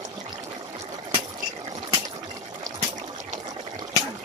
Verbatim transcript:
(no speech)